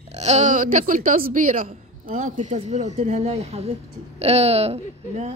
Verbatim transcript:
اه تاكل تصبيره. اه كنت تصبيره، قلت لها لا يا حبيبتي اه لا